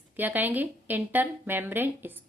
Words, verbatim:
क्या कहेंगे? Inter membrane space.